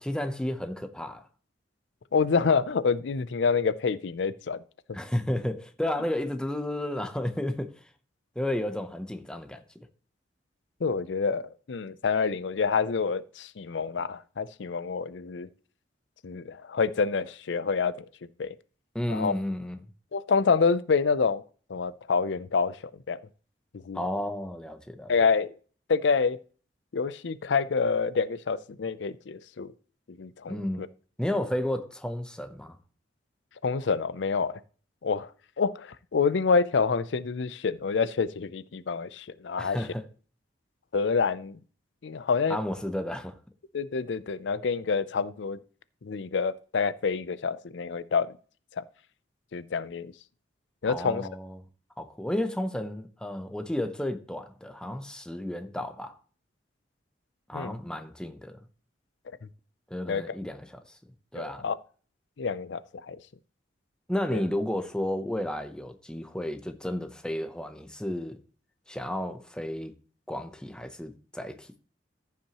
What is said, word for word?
七三七很可怕。我知道，我一直听到那个配屏在转。对啊，那个一直嘟嘟嘟，然后就会有一种很紧张的感觉。所以我觉得，嗯，三二零，我觉得它是我启蒙吧，它启蒙我就是就是会真的学会要怎么去飞。嗯，然后嗯我通常都是飞那种什么桃园、高雄这样，就是哦，了解了。大概大概游戏开个两个小时内可以结束，就是从嗯，你有飞过冲绳吗？冲绳哦，没有哎、欸，我我我另外一条航线就是选，我叫 ChatGPT 帮我选，然后他选荷兰，好像阿姆斯特丹。对对对对，然后跟一个差不多就是一个大概飞一个小时内会到的机场，就是这样练习。然后冲绳、哦、好酷，因为冲绳呃，我记得最短的好像石垣岛吧，好像蛮近的，嗯、就是可能一两个小时。对啊，好，一两个小时还行。那你如果说未来有机会就真的飞的话，你是想要飞广体还是载体？